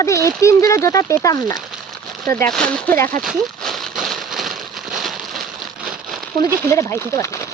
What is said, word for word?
এই তিন জোড়া জুতা পেতাম না। তো দেখো আমি খুলে দেখাচ্ছি। কোনো কি খুলে রে ভাই, খুলতে পারছি।